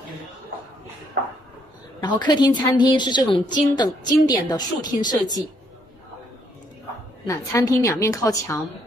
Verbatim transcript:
然后客厅、餐厅是这种经等经典的竖厅设计。那餐厅两面靠墙，